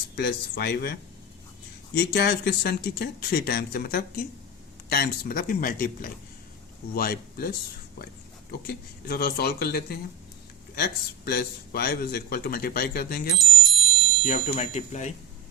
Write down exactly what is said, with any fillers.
Plus five है, ये क्या है उसके सन की क्या है थ्री टाइम्स है, मतलब कि टाइम्स मतलब कि multiply Y plus five. Okay, इसको थोड़ा सॉल्व कर लेते हैं। तो x plus five is equal to multiply कर देंगे, यू हैव टू मल्टीप्लाई